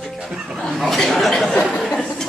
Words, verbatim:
Okay.